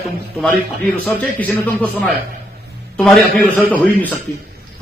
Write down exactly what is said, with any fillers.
तुम तुम्हारी अपनी रिसर्च है, किसी ने तुमको सुनाया? तुम्हारी अपनी रिसर्च तो हो ही नहीं सकती।